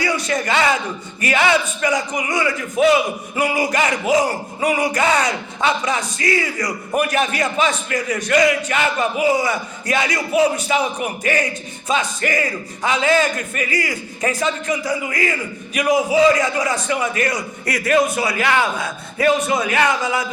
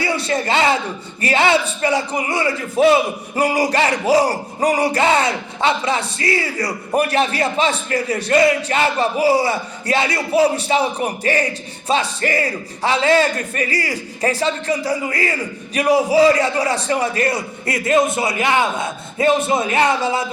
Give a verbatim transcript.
haviam chegado, guiados pela coluna de fogo, num lugar bom, num lugar aprazível, onde havia pasto verdejante, água boa, e ali o povo estava contente, faceiro, alegre, feliz, quem sabe cantando hino de louvor e adoração a Deus. E Deus olhava, Deus olhava lá do